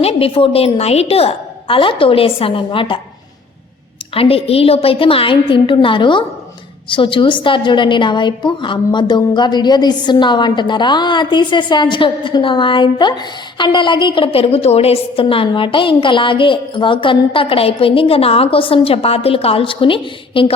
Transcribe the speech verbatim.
Before day night అలా తోడేస్తాను అనమాట. And ఈలోపు అయితే మా ఆయన తింటున్నారు. సో చూస్తారు చూడండి నా వైపు, అమ్మ దొంగ వీడియో తీస్తున్నావు అంటున్నారా, తీసేసా అని చెప్తున్నా మా ఆయనతో. అండ్ అలాగే ఇక్కడ పెరుగు తోడేస్తున్నా అనమాట. ఇంకా అలాగే వర్క్ అంతా అక్కడ అయిపోయింది. ఇంకా నా కోసం చపాతీలు కాల్చుకుని ఇంకా